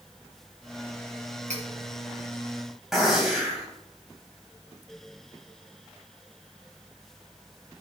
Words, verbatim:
(no speech)